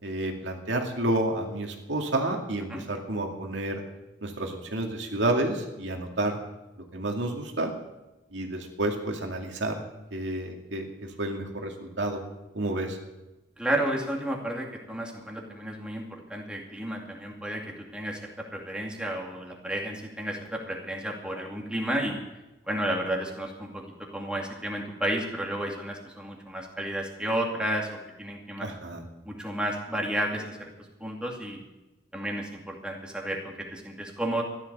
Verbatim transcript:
eh, planteárselo a mi esposa y Ujú. empezar como a poner nuestras opciones de ciudades y anotar lo que más nos gusta y después, pues, analizar qué qué qué fue el mejor resultado, ¿cómo ves? Claro, esa última parte que tomas en cuenta también es muy importante, el clima. También puede que tú tengas cierta preferencia o la pareja en sí tenga cierta preferencia por algún clima y, bueno, la verdad desconozco un poquito cómo es el clima en tu país, pero luego hay zonas que son mucho más cálidas que otras o que tienen climas Ajá. mucho más variables en ciertos puntos y también es importante saber con qué te sientes cómodo.